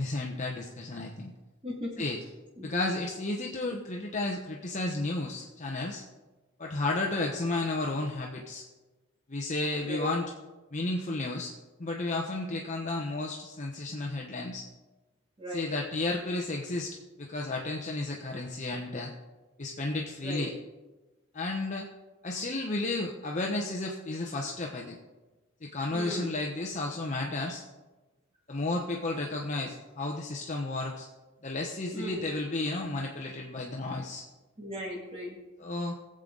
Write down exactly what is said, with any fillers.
this entire discussion, I think. See, because it's easy to criticize criticize news channels, but harder to examine our own habits. We say we want meaningful news, but we often click on the most sensational headlines. Say Right, that T R Ps exist because attention is a currency and uh, we spend it right, freely. And uh, I still believe awareness is a is the first step. I think the conversation like this also matters. The more people recognize how the system works, the less easily they will be you know manipulated by the noise. right, right. So